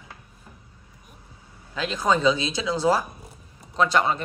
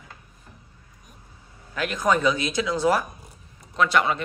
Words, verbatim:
Đấy, chứ không ảnh hưởng gì đến chất lượng gió. Quan trọng là cái